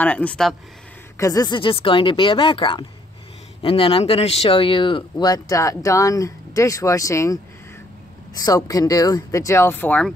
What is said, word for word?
on it and stuff, because this is just going to be a background. And then I'm going to show you what uh, Dawn dishwashing soap can do, the gel form.